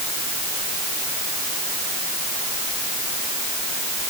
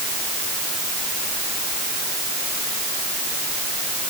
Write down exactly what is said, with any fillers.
(no speech)